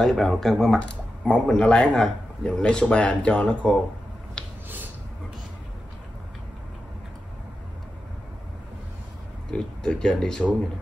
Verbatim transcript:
lấy vào cái mặt móng mình nó láng thôi. Giờ mình lấy số ba anh cho nó khô. Từ, từ trên đi xuống vậy.